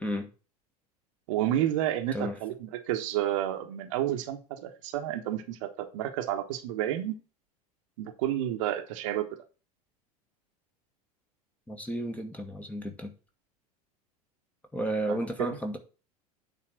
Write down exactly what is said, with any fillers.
إمم. وميزة إن أنت تعرف هتخلّيك مركّز من أول سَنة لحد آخر سَنة، أنت مش مشتّت، مركّز على قسم بعينه بكل التشعيبات بتاعته. عظيم جدًا، عظيم جدًا. و طب وأنت فعلًا حد